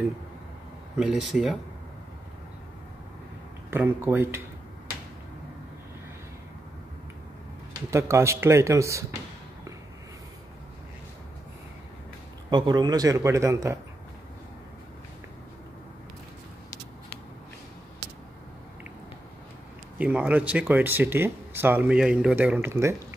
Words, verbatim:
Malaysia, from Kuwait. The costly items ఒక రూమ్లో సరిపడేదంతా. ఈ మాల్ వచ్చి కువైట్ సిటీ సాల్మియా ఇండో దగ్గర ఉంటుంది.